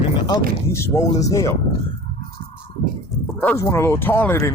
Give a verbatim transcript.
And the other one, he's swole as hell. First one a little taller than